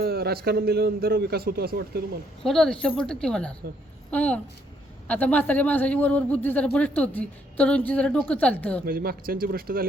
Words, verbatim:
राजकारण दिल्यानंतर विकास होतो असं वाटतं तुम्हाला? होणार, शंभर टक्के होणार. हां, आता म्हाताऱ्या माणसाची वरवर बुद्धी जरा भ्रष्ट होती, तरुणची जरा डोकं चालतं. म्हणजे मागच्यांची भ्रष्ट झाली.